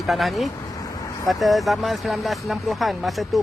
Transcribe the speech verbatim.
Tanah ni pada zaman sembilan belas enam puluhan, masa tu